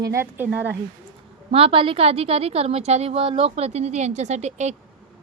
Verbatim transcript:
घेण्यात येणार आहे। महापालिका अधिकारी, कर्मचारी व लोकप्रतिनिधी यांच्यासाठी एक